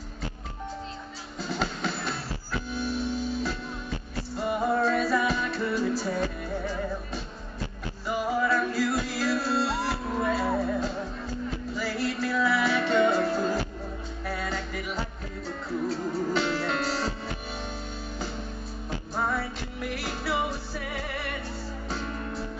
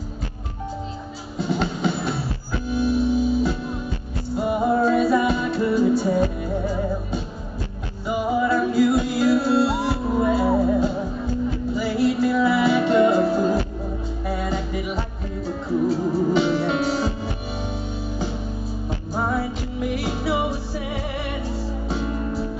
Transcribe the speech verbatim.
As far as I could tell, thought I knew you well. You played me like a fool and acted like we were cool. Yeah. My mind can make no sense.